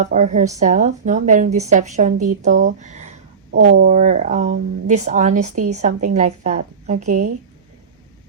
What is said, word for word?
or herself, no? Merong deception dito or um, dishonesty, something like that, okay?